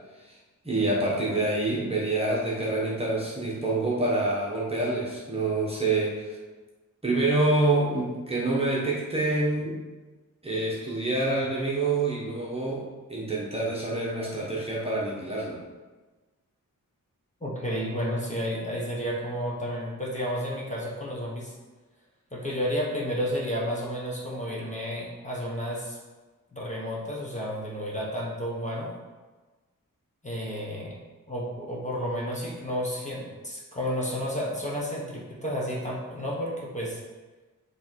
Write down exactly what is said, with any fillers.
Y a partir de ahí verías de qué herramientas dispongo para golpearles. No sé. Primero, que no me detecten, eh, estudiar al enemigo y luego intentar desarrollar una estrategia para aniquilarlo. Ok, bueno, sí, ahí, ahí sería como también, pues digamos en mi caso con los zombies, lo que yo haría primero sería más o menos como irme a zonas remotas, o sea, donde no hubiera tanto humano, eh, o, o por lo menos si no, sien- como no son osa- zonas centrípetas así tampoco, no, porque pues